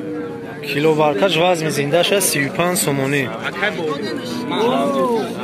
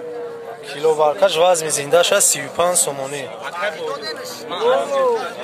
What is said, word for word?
کیلو برکش وزن میزین داشت سی و پنج سومونی